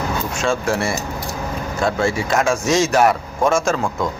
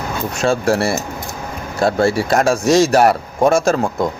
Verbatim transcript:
খুব সাবধানে কাঠ ভাই কাটা যেই দাঁড় করাতের মতো